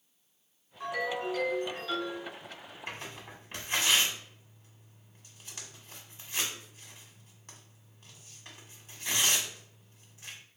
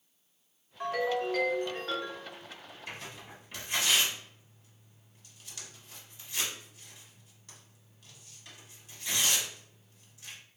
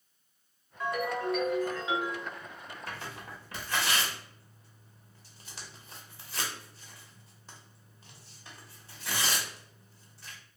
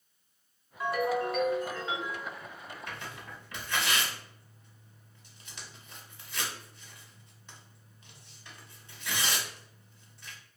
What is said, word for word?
(no speech)